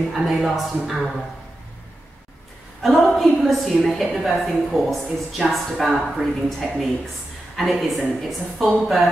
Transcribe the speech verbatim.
and they last an hour. A lot of people assume a hypnobirthing course is just about breathing techniques, and it isn't. It's a full birth